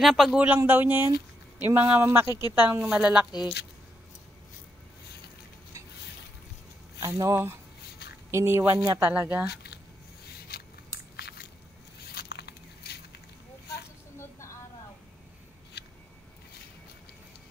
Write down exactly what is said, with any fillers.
Pinapagulang daw niya yan. Yung mga makikitang malalaki. Ano, iniwan niya talaga.